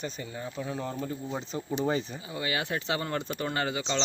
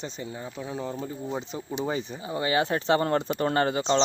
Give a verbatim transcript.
असेल ना आपण नॉर्मली वरचं उडवायचं. बघा या साईडचा आपण वरचा तोडणार आहे जो कावळा